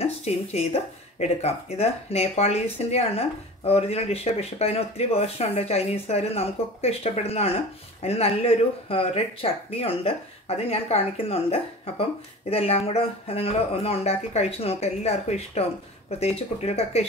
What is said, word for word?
Steam ചെയ്ത് എടുക്കാം. ഇത് നേപ്പാളീസിൻ്റെയാണ് ഒറിജിനൽ ഡിഷ്. ബിഷപ്പ് അതിന് ഒത്തിരി വേർഷൻ ഉണ്ട്. ചൈനീസുകാർ നമുക്കൊക്കെ ഇഷ്ടപ്പെടുന്നതാണ്. അതിന് നല്ലൊരു റെഡ് ചട്നി ഉണ്ട്, അത് ഞാൻ കാണിക്കുന്നുണ്ട്. അപ്പം ഇതെല്ലാം കൂടെ നിങ്ങൾ ഒന്ന് ഉണ്ടാക്കി കഴിച്ച് നോക്കുക. എല്ലാവർക്കും ഇഷ്ടവും, പ്രത്യേകിച്ച് കുട്ടികൾക്കൊക്കെ